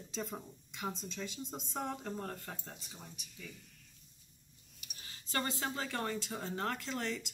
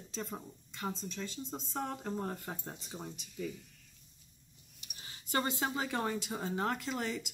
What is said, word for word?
different concentrations of salt and what effect that's going to be. So we're simply going to inoculate